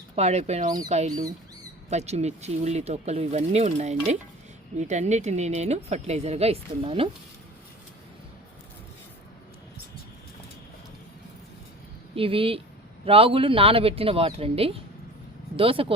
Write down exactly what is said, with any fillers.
పాడైపోయిన వంకాయలు, పచ్చిమిర్చి, ఉల్లి తొక్కలు ఇవన్నీ ఉన్నాయండి. వీటన్నిటిని నేను ఫర్టిలైజర్గా ఇస్తున్నాను. ఇవి రాగులు నానబెట్టిన వాటర్ అండి. దోస